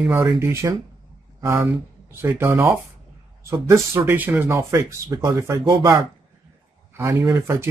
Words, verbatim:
my orientation and say turn off. So this rotation is now fixed, because if I go back and even if I change